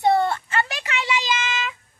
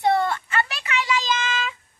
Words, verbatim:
So आंबे खायला या.